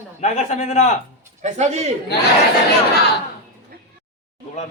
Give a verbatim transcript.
नगर समेतना कैसा जी?